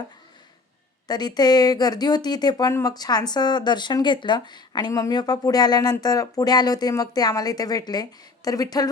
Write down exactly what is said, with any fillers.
तर इथे गर्दी होती इथे पण, मग छानसं दर्शन घेतलं आणि मम्मी पप्पा पुढे आल्यानंतर पुढे आले होते, मग ते आम्हाला इथे भेटले. तर विठ्ठल